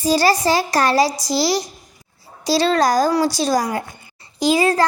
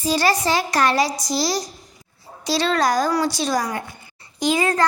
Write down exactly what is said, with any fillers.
சிரசை கலைச்சி திருவிழாவை முடிச்சிடுவாங்க. இதுதான்